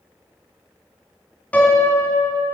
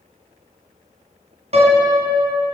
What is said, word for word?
(no speech)